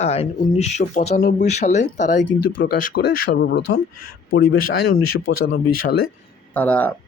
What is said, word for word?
আইন উনিশশো পঁচানব্বই সালে তারাই কিন্তু প্রকাশ করে সর্বপ্রথম পরিবেশ আইন উনিশশো পঁচানব্বই সালে তারা